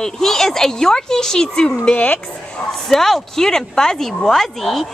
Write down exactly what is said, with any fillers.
He is a Yorkie Shih Tzu mix. So cute and fuzzy wuzzy.